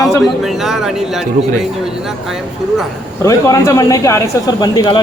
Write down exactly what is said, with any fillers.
मिळणार आणि लाडकी बहीण योजना कायम सुरू राहणार. रोहित पवारांचं म्हणणं आहे की आर एस एस वर बंदी घाला.